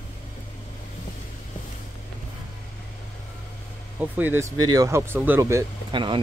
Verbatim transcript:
Hopefully this video helps a little bit kind of understand